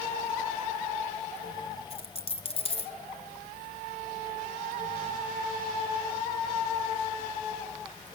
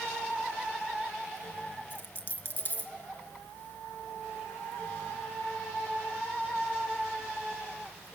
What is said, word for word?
(no speech)